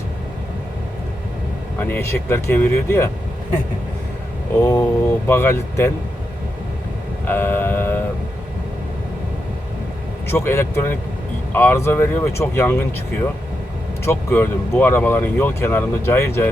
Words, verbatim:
Hani eşekler kemiriyordu ya. O bagajlitten ee, çok elektronik arıza veriyor ve çok yangın çıkıyor. Çok gördüm bu arabaların yol kenarında cayır cayır